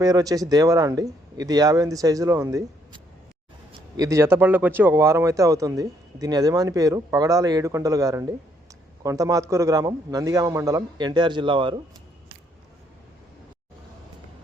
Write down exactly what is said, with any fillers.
పేరు వచ్చేసి దేవరా అండి. ఇది యాభై ఎనిమిది సైజులో ఉంది. ఇది జతపళ్ళకు వచ్చి ఒక వారం అయితే అవుతుంది. దీని యజమాని పేరు పగడాల ఏడుకొండలు గారండి. కొంతమాత్కూరు గ్రామం, నందిగామ మండలం, ఎన్టీఆర్ జిల్లా వారు.